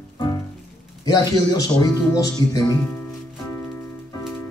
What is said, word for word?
He aquí, oh Dios, oí tu voz y temí.